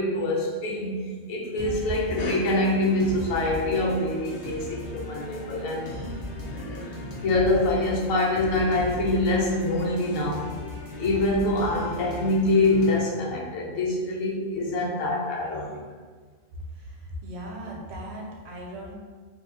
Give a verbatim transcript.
University, it feels like reconnecting with society of daily basic human level. And here the funniest part is that I feel less lonely now, even though I'm technically disconnected. Digitally, isn't that ironic? Yeah, that iron